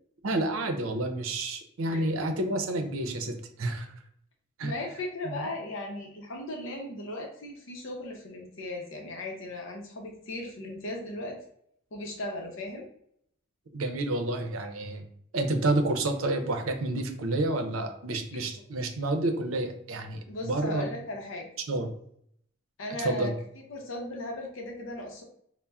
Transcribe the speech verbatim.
لا لا عادي والله، مش يعني اعتبرها سنة الجيش يا ستي. ما هي الفكرة بقى، يعني الحمد لله ان دلوقتي في شغل في الامتياز، يعني عادي انا عندي صحابي كتير في الامتياز دلوقتي وبيشتغلوا، فاهم؟ جميل والله. يعني انت بتاخدي كورسات طيب وحاجات من دي في الكلية، ولا مش مش مش مواد الكلية يعني بص بره هقولك على حاجة. شغل؟ انا اتفضل. في كورسات بالهبل كده كده ناقصة،